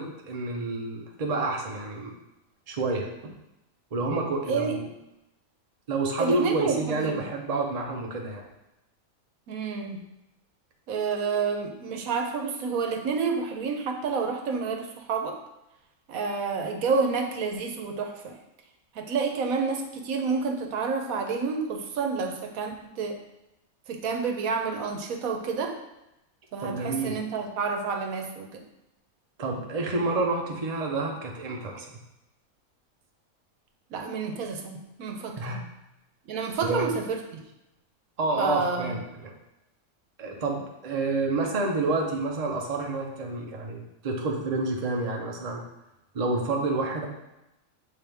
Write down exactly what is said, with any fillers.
إن ال تبقى أحسن يعني شوية، ولو هُم كو لو يعني لو صحابي دول الاتنين كويسين يعني مهمين. وباحب أقعد معاهم وكده يعني. إمم. آآ مش عارفة بُص، هو الاتنين هيبقوا حلوين حتى لو رُحت من غير صحابك، آآ الجو هناك لذيذ وتحفة. هتلاقي كمان ناس كتير ممكن تتعرّف عليهم، خصوصًا لو سكنت في كامب بيعمل أنشطة وكده، طب فهتحس إن جميل. أنت هتتعرّف على ناس وكده. طب آخر مرّة رُحتِ فيها دهب كانت إمتى مثلًا؟ لأ، من كذا سنة، من فترة. أنا من فترة ما تمام. سافرتش. ف آه، آه، تمام، تمام. آآ طب آآ مثلًا دلوقتي مثلًا الأسعار هناك كام يعني تدخل في range كام يعني مثلًا لو الفرد الواحد؟